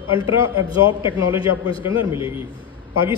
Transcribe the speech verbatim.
Ultra absorb technology आपको इसके अंदर मिलेगी। बाकी